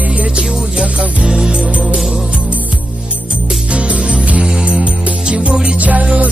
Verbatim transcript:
Chiunya kavuyo Chimbuli chalo